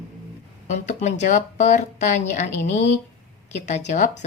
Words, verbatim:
Untuk menjawab pertanyaan ini, kita jawab